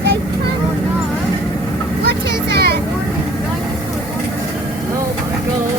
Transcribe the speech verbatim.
They found, what is it? Oh my God.